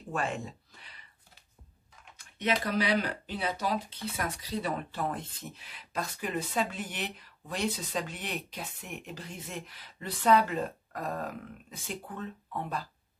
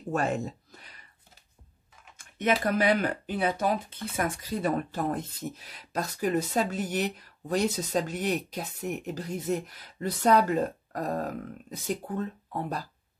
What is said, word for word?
ou à elle. Il y a quand même une attente qui s'inscrit dans le temps ici, parce que le sablier, vous voyez, ce sablier est cassé et brisé. Le sable euh, s'écoule en bas.